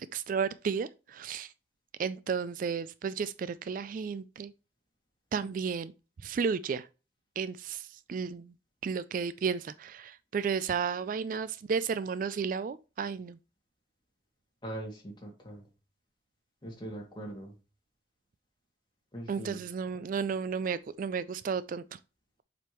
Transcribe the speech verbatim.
extrovertida. Entonces, pues yo espero que la gente también fluya en s- l- lo que piensa. Pero esa vaina de ser monosílabo, ay no. Ay, sí, total. Estoy de acuerdo. Pues sí. Entonces no, no, no, no me ha, gu- no me ha gustado tanto.